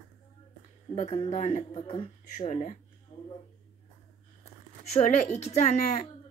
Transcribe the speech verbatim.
Bakın daha net bakın. Şöyle. Şöyle iki tane